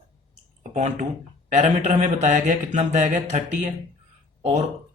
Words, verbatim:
Upon two. Parameter हमें बताया गया, कितना बताया गया, थर्टी है, और